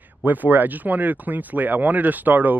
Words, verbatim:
Went for it. I just wanted a clean slate. I wanted to start over.